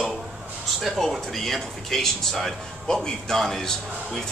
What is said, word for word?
So step over to the amplification side. What we've done is we've